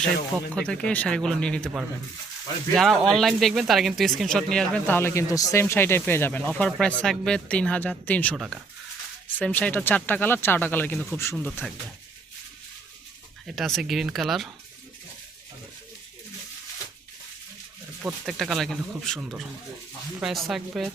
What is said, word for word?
ব্যবসায়ীর পক্ষ থেকে শাড়িগুলো নিয়ে নিতে পারবেন। যারা অনলাইন দেখবেন তারা কিন্তু স্ক্রিনশট নিয়ে আসবেন, তাহলে কিন্তু সেম শাড়িটাই পেয়ে যাবেন। অফার প্রাইস থাকবে তিন হাজার তিনশো টাকা। সেম শাড়িটা চারটা কালার, চারটা কালার কিন্তু খুব সুন্দর থাকবে। এটা আছে গ্রিন কালার, প্রত্যেকটা কালার কিন্তু খুব সুন্দর। প্রাইস থাকবে